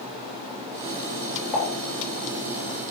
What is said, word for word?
(no speech)